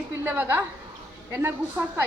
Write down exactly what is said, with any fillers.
पिल्ले बघा, यांना गुफा